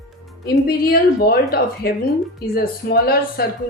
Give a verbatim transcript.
Imperial vault of heaven is a smaller circular